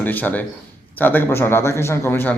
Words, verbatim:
সালে। চার থেকে প্রশ্ন, রাধাকৃষ্ণন কমিশন